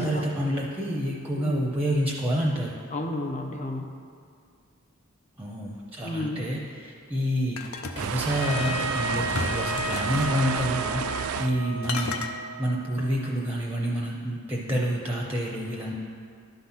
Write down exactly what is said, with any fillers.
ఆధారిత పనులకి ఎక్కువగా ఉపయోగించుకోవాలంటారు. అవునవునండి. అవును. ఓహ్! చాలా హ్మ్. అంటే ఈ వ్యవసాయ ఆధారిత పనులకు అసలు గ్రామీణ ప్రాంతాల్లో ఈ మన మన పూర్వీకులు కానివ్వండి, మన పెద్దలు, తాతయ్యలు వీళ్ళం